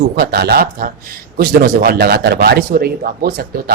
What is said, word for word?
सूखा तालाब था, कुछ दिनों से बहुत लगातार बारिश हो रही है, तो आप बोल सकते हो